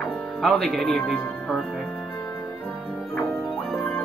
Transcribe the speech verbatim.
I don't think any of these are perfect.